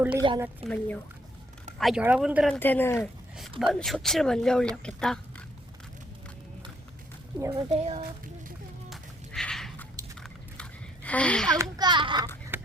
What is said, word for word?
올리지 않았지만요. 아, 여러분들한테는 쇼츠를 먼저 올렸겠다. 안녕하세요. 아,